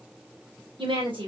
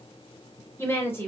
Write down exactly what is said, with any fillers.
Humanity